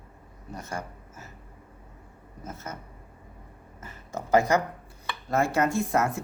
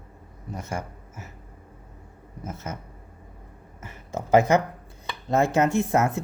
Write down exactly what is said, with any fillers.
นะครับนะครับต่อไปครับรายการที่สามสิบ